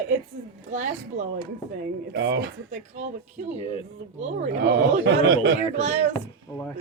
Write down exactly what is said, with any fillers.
It's a glass blowing thing. It's, oh. it's what they call the kill, yeah. the glory hole. Oh, you got a clear glass.